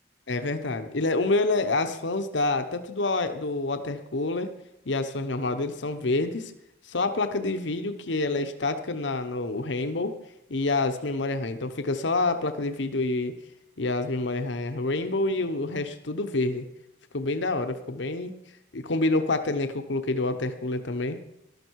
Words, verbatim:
É verdade. Ele é, o meu, ele é- as fãs da, tanto do, wa- do water cooler e as fãs normais dele são verdes. Só a placa de vídeo, que ela é estática na, no Rainbow, e as memórias RAM. Então fica só a placa de vídeo e, e as memórias RAM Rainbow e o resto tudo verde. Ficou bem da hora, ficou bem. E combinou com a telinha que eu coloquei do water cooler também.